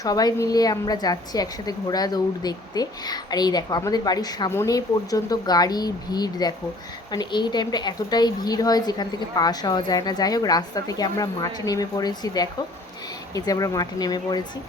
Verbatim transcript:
সবাই মিলে আমরা যাচ্ছি একসাথে ঘোড়া দৌড় দেখতে। আর এই দেখো আমাদের বাড়ির সামনে পর্যন্ত গাড়ির ভিড় দেখো, মানে এই টাইমটা এতটাই ভিড় হয় যেখান থেকে পাস হওয়া যায় না। যাই হোক রাস্তা থেকে আমরা মাঠে নেমে পড়েছি, দেখো এই যে আমরা মাঠে নেমে পড়েছি।